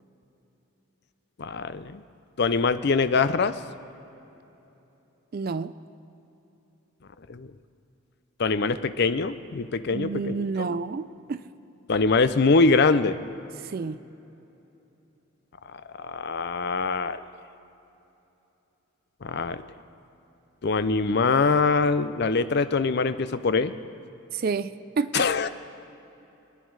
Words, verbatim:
Vale. ¿Tu animal tiene garras? No, Madre mía. ¿Tu animal es pequeño? Muy pequeño, pequeñito. no, ¿Tu animal es muy grande? sí. Vale. Vale. ¿Tu animal, la letra de tu animal empieza por E? Sí.